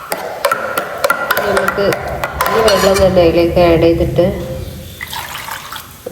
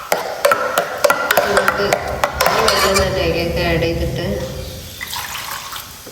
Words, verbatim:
നമുക്ക് ഈ വെള്ളം തേങ്ങയൊക്കെ ആഡ് ചെയ്തിട്ട്